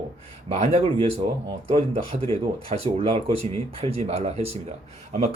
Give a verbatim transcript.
만약을 위해서 떨어진다 하더라도 다시 올라갈 것이니 팔지 말라 했습니다. 아마